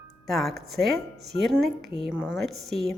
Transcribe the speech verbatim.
Так, це сірники, молодці.